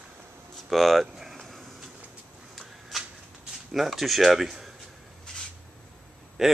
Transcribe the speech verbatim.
but not too shabby.